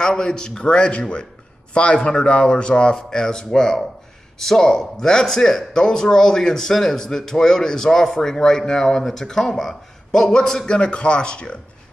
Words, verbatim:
college graduate, five hundred dollars off as well. So that's it. Those are all the incentives that Toyota is offering right now on the Tacoma. But what's it going to cost you?